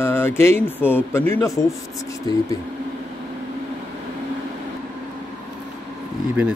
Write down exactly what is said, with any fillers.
Ein Gain von etwa neunundfünfzig Dezibel. Ich bin